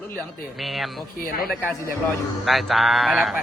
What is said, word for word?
รุ่นเหลืองเตะแมนโอเครถรายการสีเหลืองรออยู่ได้จ้าไปแล้วไป